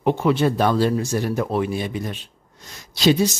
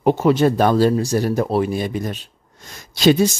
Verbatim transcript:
O koca dalların üzerinde oynayabilir. Kedi